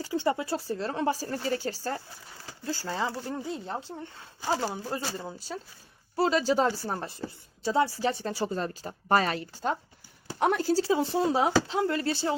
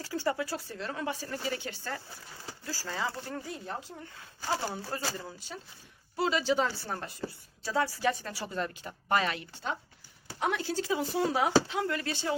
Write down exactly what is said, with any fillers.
Eğitim kitapları çok seviyorum ama bahsetmek gerekirse düşme ya, bu benim değil ya, kimin? Ablamın bu, özür dilerim onun için. Burada Cadı Avcısı'ndan başlıyoruz. Cadı Avcısı gerçekten çok güzel bir kitap. Bayağı iyi bir kitap. Ama ikinci kitabın sonunda tam böyle bir şey